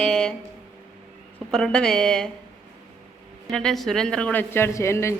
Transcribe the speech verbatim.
Super ఉండవే. ఏంటంటే సురేంద్ర కూడా వచ్చాడు చేను నుంచి.